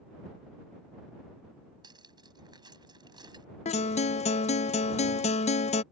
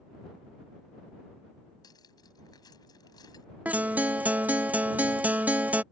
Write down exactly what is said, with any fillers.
(no speech)